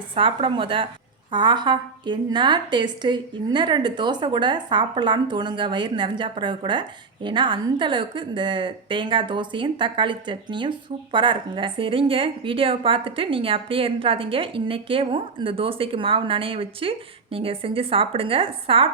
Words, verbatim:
சாப்பிடும் போத ஆஹா என்ன டேஸ்ட்டு, இன்னும் ரெண்டு தோசை கூட சாப்பிட்லான்னு தோணுங்க வயிறு நிறைஞ்சா பிறகு கூட. ஏன்னா அந்தளவுக்கு இந்த தேங்காய் தோசையும் தக்காளி சட்னியும் சூப்பராக இருக்குங்க. சரிங்க, வீடியோவை பார்த்துட்டு நீங்கள் அப்படியே இருந்துடாதீங்க. இன்றைக்கேவும் இந்த தோசைக்கு மாவு நனைய வச்சு நீங்கள் செஞ்சு சாப்பிடுங்க. சாப்பிட்டு